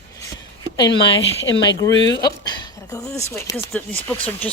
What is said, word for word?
in my in my groove. Oh, gotta go this way because th- these books are just